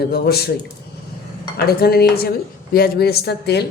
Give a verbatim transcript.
অবশ্যই। আর এখানে নিয়েছি আমি পেঁয়াজ বেরেস্তার তেল।